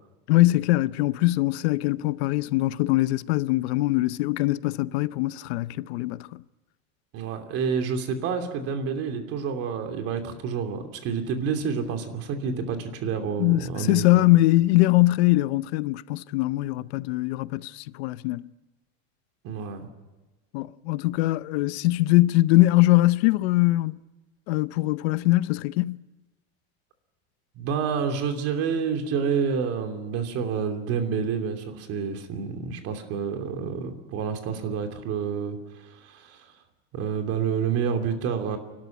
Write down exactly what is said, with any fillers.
Oui, c'est clair. Et puis en plus, on sait à quel point Paris sont dangereux dans les espaces, donc vraiment ne laisser aucun espace à Paris, pour moi, ce sera la clé pour les battre. Ouais. Et je sais pas, est-ce que Dembélé, il est toujours, euh, il va être toujours, euh, parce qu'il était blessé, je pense. C'est pour ça qu'il n'était pas titulaire au, à C'est ça, domicile. mais il est rentré, il est rentré, donc je pense que normalement, il n'y aura pas de, il y aura pas de souci pour la finale. Ouais. Bon, en tout cas, euh, si tu devais te donner un joueur à suivre euh, euh, pour, pour la finale, ce serait qui? Ben, je dirais, je dirais, euh, bien sûr, euh, Dembélé, bien sûr, c'est, c'est- je pense que euh, pour l'instant, ça doit être le, euh, ben, le, le meilleur buteur